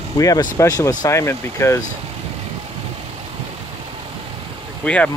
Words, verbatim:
We have a special assignment because we have